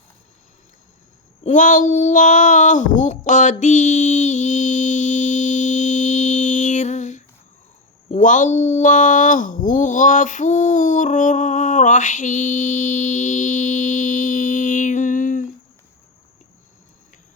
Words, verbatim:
Wallahu qadir. Wallahu ghafurur rahim.